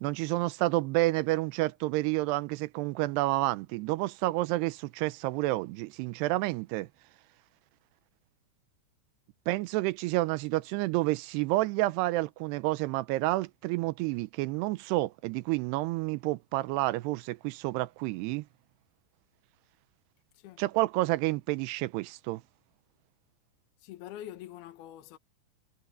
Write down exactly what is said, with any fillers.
non ci sono stato bene per un certo periodo, anche se comunque andava avanti. Dopo sta cosa che è successa pure oggi, sinceramente, penso che ci sia una situazione dove si voglia fare alcune cose, ma per altri motivi che non so e di cui non mi può parlare, forse qui sopra qui, Sì. c'è qualcosa che impedisce questo. Sì, però io dico una cosa.